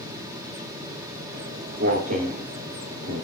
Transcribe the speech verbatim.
walking